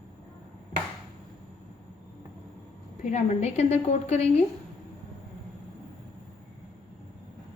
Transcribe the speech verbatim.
फिर हम अंडे के अंदर कोट करेंगे।